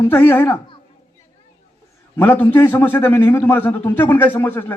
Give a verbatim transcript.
तुमचाही आहे ना, मला तुमच्याही समस्या द्या. मी नेहमी तुम्हाला सांगतो तुमच्या पण काही समस्या असल्या